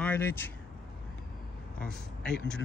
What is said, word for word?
mileage of eight hundred